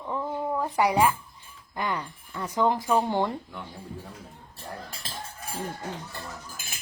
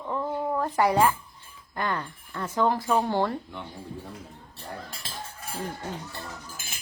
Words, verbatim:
โอ้ใส่แล้วอ่าอ่าทรงทรงหมุนน้องยังไปอยู่น้ำหนึ่งได้อืมอืม